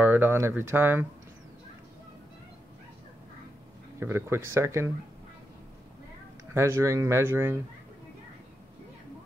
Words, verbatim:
Power it on every time. Give it a quick second. Measuring, measuring.